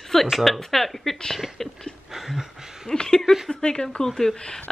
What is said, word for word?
Just like cuts out your chin. You're like, I'm cool too.